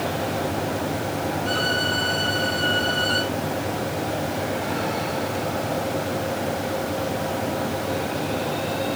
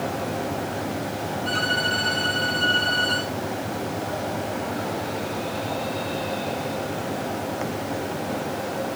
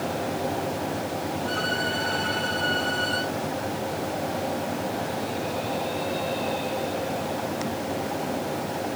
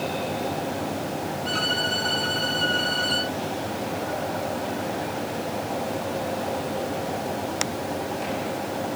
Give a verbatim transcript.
(no speech)